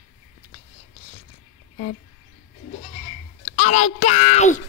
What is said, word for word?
Um, and I die!